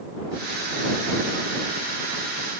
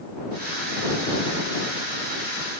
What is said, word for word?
(no speech)